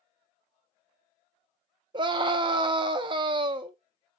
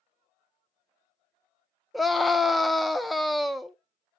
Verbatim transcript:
Oh!